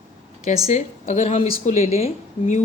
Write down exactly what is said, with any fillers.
कैसे? अगर हम इसको ले लें म्यू